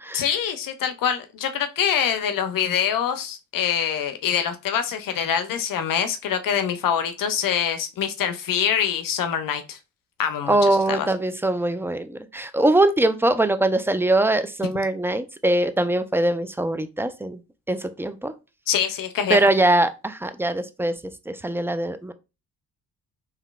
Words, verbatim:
Sí, sí, tal cual. Yo creo que de los videos eh, y de los temas en general de siamés, creo que de mis favoritos es míster Fear y Summer Night. Amo mucho esos Oh, temas. también son muy buenas. Hubo un tiempo, bueno, cuando salió eh, Summer Nights, eh, también fue de mis favoritas en, en su tiempo, Sí, sí, es que es pero vieja. ya, ajá, ya después este, salió la de